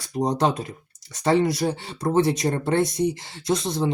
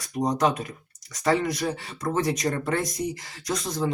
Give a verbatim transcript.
експлуататорів. Сталін же, проводячи репресії, часто звинувачував